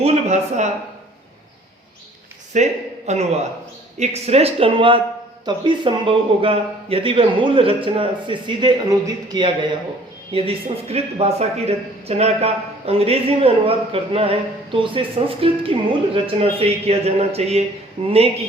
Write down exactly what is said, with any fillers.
मूल भाषा से अनुवाद। एक श्रेष्ठ अनुवाद तभी संभव होगा यदि वह मूल रचना से सीधे अनुदित किया गया हो। यदि संस्कृत भाषा की रचना का अंग्रेजी में अनुवाद करना है तो उसे संस्कृत की मूल रचना से ही किया जाना चाहिए, न कि